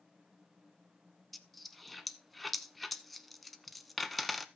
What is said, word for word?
(no speech)